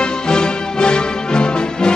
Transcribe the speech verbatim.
(no speech)